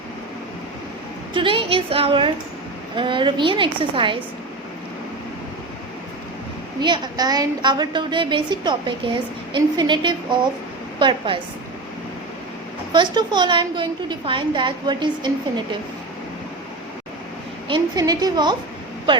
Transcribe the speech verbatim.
Today is our uh, revision exercise. We are, and our today basic topic is infinitive of purpose. First of all, I am going to define that what is infinitive. Infinitive of purpose.